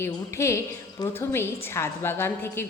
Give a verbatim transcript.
উঠে প্রথমেই ছাদ বাগান থেকে